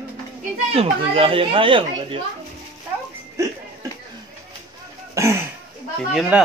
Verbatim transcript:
Hayang-hayang tadi. Tingin lah.